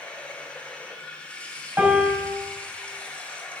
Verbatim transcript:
(no speech)